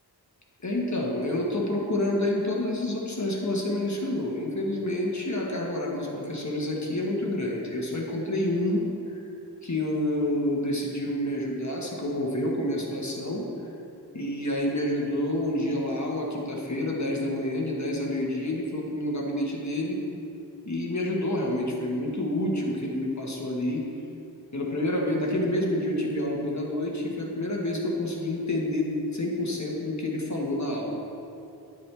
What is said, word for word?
É, então, eu estou procurando aí todas essas opções que você mencionou. Infelizmente, a carga horária dos professores aqui é muito grande. Eu só encontrei um que eu, decidiu me ajudar, se comoveu com a minha situação, e aí me ajudou um dia lá, uma quinta-feira, dez da manhã, de dez a meio-dia, ele foi no gabinete dele e me ajudou realmente, foi muito útil o que ele me passou ali. Pela primeira vez, naquele mesmo dia eu tive aula com ele à noite e foi a primeira vez que eu consegui entender cem por cento do que ele falou na aula.